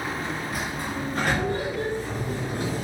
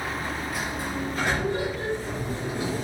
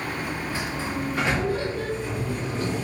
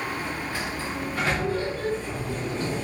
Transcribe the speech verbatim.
(no speech)